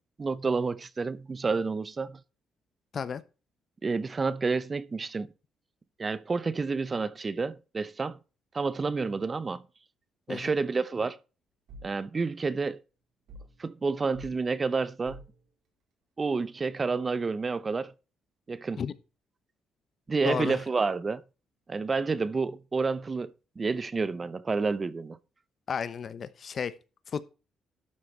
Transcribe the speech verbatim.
noktalamak isterim müsaaden olursa. Tabii. Eee, bir sanat galerisine gitmiştim. Yani Portekizli bir sanatçıydı, ressam. Tam hatırlamıyorum adını ama Hı ya hı. şöyle bir lafı var. Eee, bir ülkede futbol fanatizmi ne kadarsa o ülke karanlığa gömülmeye o kadar yakın diye bir Doğru. lafı vardı. Hani bence de bu orantılı diye düşünüyorum ben de, paralel birbirine. Aynen öyle. Şey, fut